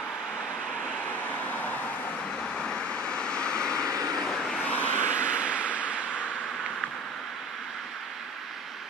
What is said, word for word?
(no speech)